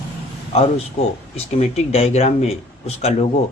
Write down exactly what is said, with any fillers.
और उसको schematic diagram में उसका लोगो